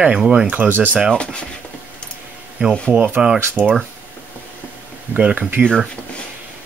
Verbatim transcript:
Okay, we'll go ahead and close this out. And we'll pull up File Explorer. Go to Computer.